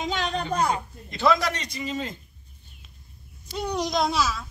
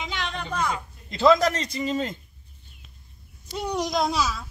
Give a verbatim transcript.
那个不，一团的你经你没？经你了呢？